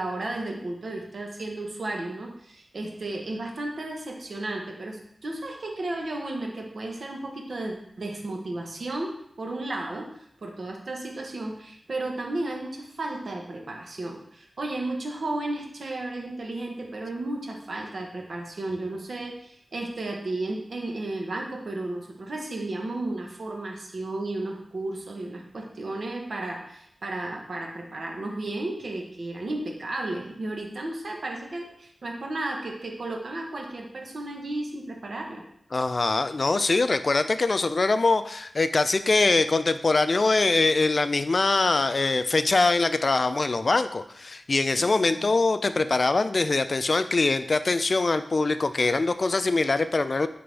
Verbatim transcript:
ahora desde el punto de vista siendo usuario, ¿no? Este, es bastante decepcionante, pero tú sabes qué creo yo, Wilmer, que puede ser un poquito de desmotivación, por un lado, por toda esta situación, pero también hay mucha falta de preparación. Oye, hay muchos jóvenes chéveres, inteligentes, pero hay mucha falta de preparación. Yo no sé este, a ti en, en, en el banco, pero nosotros recibíamos una formación y unos cursos y unas cuestiones para, para, para prepararnos bien que, que eran impecables. Y ahorita, no sé, parece que no es por nada, que, que colocan a cualquier persona allí sin prepararla. Ajá, no, sí, recuérdate que nosotros éramos eh, casi que contemporáneos eh, eh, en la misma eh, fecha en la que trabajamos en los bancos. Y en ese momento te preparaban desde atención al cliente, atención al público, que eran dos cosas similares, pero no eran